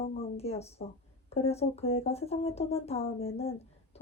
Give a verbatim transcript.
관계였어. 그래서 그 애가 세상을 떠난 다음에는